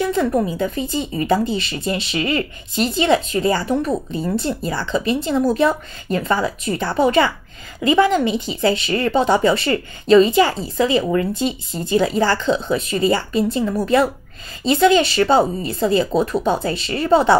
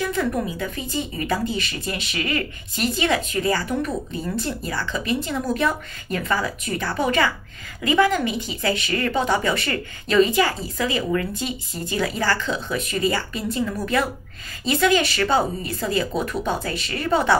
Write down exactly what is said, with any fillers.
身份不明的飞机于当地时间十日袭击了叙利亚东部临近伊拉克边境的目标，引发了巨大爆炸。黎巴嫩媒体在十日报道表示，有一架以色列无人机袭击了伊拉克和叙利亚边境的目标。以色列时报与以色列国土报在十日报道，